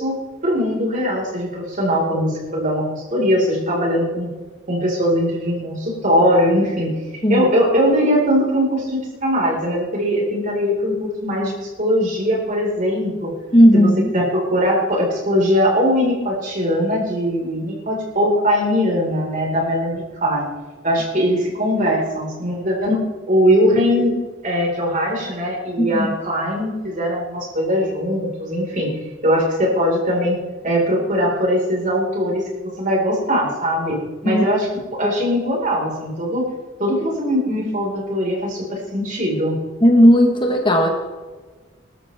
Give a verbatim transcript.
para o mundo real, seja profissional, quando você for dar uma consultoria, ou seja, trabalhando com, com pessoas dentro de um consultório, enfim. Eu, eu, eu não iria tanto para um curso de psicanálise, né? Eu, teria, eu tentaria ir para um curso mais de psicologia, por exemplo. Uhum. Se você quiser procurar a psicologia ou winnicottiana, de Winnicott, ou kleiniana, né? Da Melanie Klein. Eu acho que eles se conversam. Se não me engano, o Wilhelm, é, que é o Reich, né? E uhum. a Klein fizeram algumas coisas juntos, enfim. Eu acho que você pode também é, procurar por esses autores que você vai gostar, sabe? Mas uhum. eu, acho que, eu achei muito legal, assim, tudo... Tudo que você me falou da teoria faz super sentido. É muito legal.